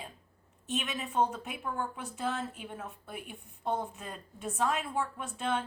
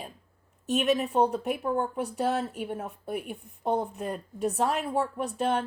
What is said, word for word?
even if all the paperwork was done, even if, if all of the design work was done,